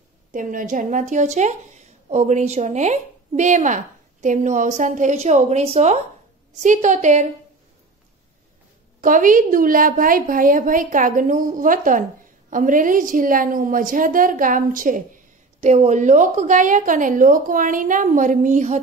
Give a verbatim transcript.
તેમનો જન્મ થયો છે ઓગણીસો ને બે માં, તેમનું અવસાન થયું છે ઓગણીસો સિત્તોતેર. કવિ દુલાભાઈ ભાયાભાઈ કાગનું વતન અમરેલી જિલ્લાનું મજાદર ગામ છે. તેઓ લોકગાયક અને લોકવાણીના મરમી હતા.